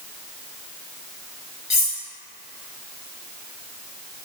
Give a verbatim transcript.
(no speech)